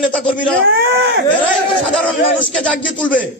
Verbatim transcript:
নেতা কর্মীরা এরাই তো সাধারণ মানুষকে জাগিয়ে তুলবে।